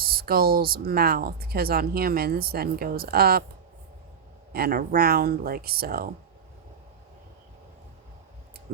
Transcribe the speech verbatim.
skull's mouth, because on humans then goes up and around like so.